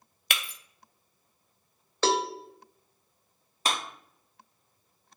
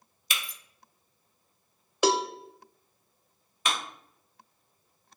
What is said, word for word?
(no speech)